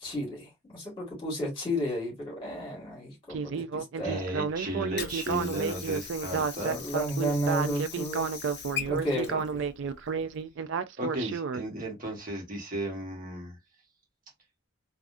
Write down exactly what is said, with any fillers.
Chile. No sé por qué puse a Chile ahí, pero bueno, ahí como Easy, well, in this Corona for you, we're gonna make you sing the sex of blues that Jimmy's gonna go for you, okay. He's gonna make you crazy, and that's for okay. sure. Entonces dice... Um,